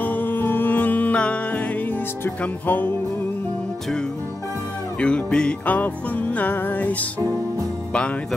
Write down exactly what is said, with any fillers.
nice to come home to. You'll be awful nice by the